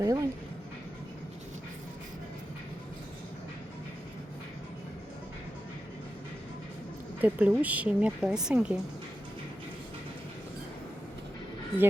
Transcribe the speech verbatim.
гривень. Теплющі, м'якесенькі.